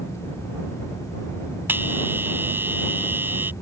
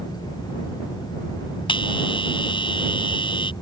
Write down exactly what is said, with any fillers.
(no speech)